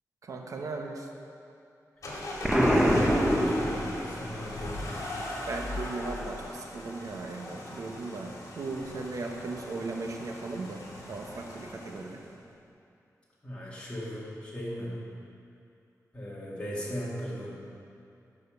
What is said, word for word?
Kanka ne yapıyorsun? Ben de ne yapacağım? Sıkıldım ya. ya. Oturuyordum da. Bu seninle yaptığımız oylama işini yapalım mı? Daha farklı bir kategoride. Ha, şu şey mi? Ee, V S attırdı.